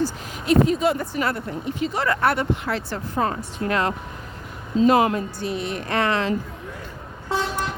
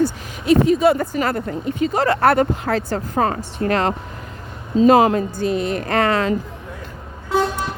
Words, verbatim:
If you go, that's another thing. If you go to other parts of France, you know, Normandy and